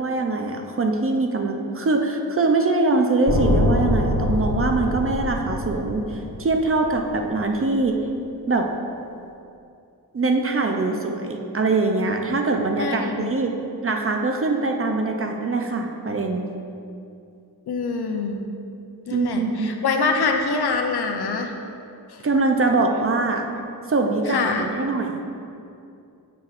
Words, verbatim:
ว่ายังไงอะคนที่มีกำลังคือคือไม่ใช่กำลังซื้อได้สิเรียกว่ายังไงอะต้องมองว่ามันก็ไม่ได้ราคาสูงเทียบเท่ากับแบบร้านที่แบบ เน้นถ่ายวิวสวยอะไรอย่างเงี้ย ถ้าเกิดบรรยากาศดีราคาก็ขึ้นไปตามบรรยากาศนั่นแหละค่ะประเด็น อืม อืนั่นแหละ ม ไว้มาทานที่ร้านนะ กำลังจะบอกว่า ส่งพิกัดค่ะ มาให้หน่อย